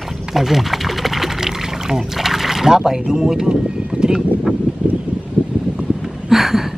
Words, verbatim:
Oke. Oh. Kenapa hidungmu itu, Putri?